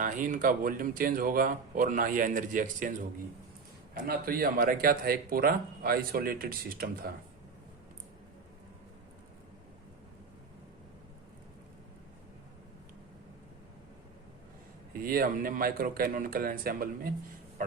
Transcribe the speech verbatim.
ना ही इनका volume change होगा और ना ही एनर्जी एक्सचेंज होगी, है ना। तो ये हमारा क्या था, एक पूरा आइसोलेटेड सिस्टम था। ये हमने माइक्रो कैनोनिकल एंसेंबल में